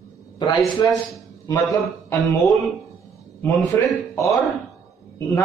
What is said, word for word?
priceless मतलब अनमोल, मुनफरिद और